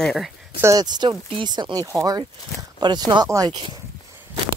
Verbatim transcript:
there. So it's still decently hard, but it's not like